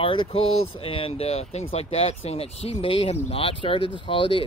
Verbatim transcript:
articles and uh, things like that saying that she may have not started this holiday.